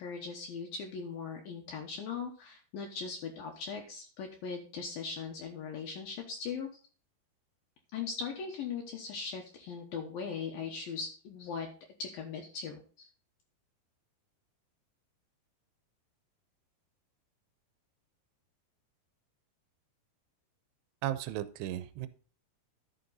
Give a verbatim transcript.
encourages you to be more intentional, not just with objects, but with decisions and relationships too. I'm starting to notice a shift in the way I choose what to commit to. Absolutely.